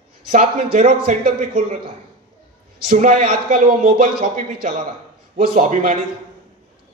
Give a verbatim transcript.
साथ में xerox centre भी खोल रखा है। सुना है आजकल वो मोबाइल शॉपिंग भी चला रहा है। वो स्वाभिमानी था।